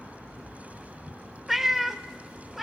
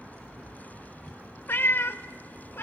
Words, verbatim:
(no speech)